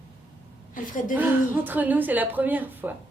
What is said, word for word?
Alfred, devine. Ah, entre nous, c'est la première fois.